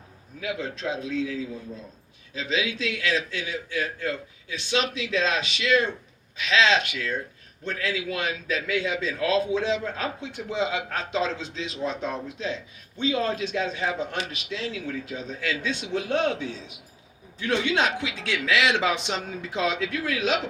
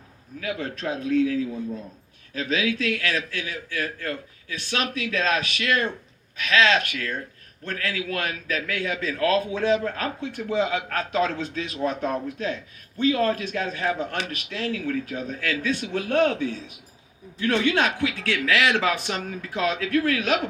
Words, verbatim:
never try to lead anyone wrong. If anything, and if, and if, if, if it's something that I share, have shared with anyone that may have been off or whatever, I'm quick to, well, I, I thought it was this or I thought it was that. We all just got to have an understanding with each other, and this is what love is. You know, you're not quick to get mad about something, because if you really love a